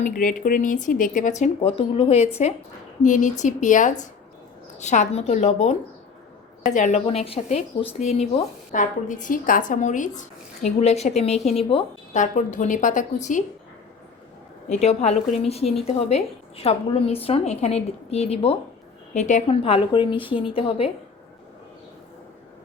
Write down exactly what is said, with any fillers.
আমি গ্রেট করে নিয়েছি, দেখতে পাচ্ছেন কতগুলো হয়েছে। নিয়ে নিচ্ছি পেঁয়াজ, স্বাদ মতো লবণ, পেঁয়াজ আর লবণ একসাথে কুচলিয়ে নিব। তারপর দিচ্ছি কাঁচামরিচ, এগুলো একসাথে মেখে নিব। তারপর ধনে পাতা কুচি, এটাও ভালো করে মিশিয়ে নিতে হবে। সবগুলো মিশ্রণ এখানে দিয়ে দিব। এটা এখন ভালো করে মিশিয়ে নিতে হবে।